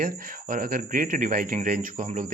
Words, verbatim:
और अगर great dividing range को हम लोग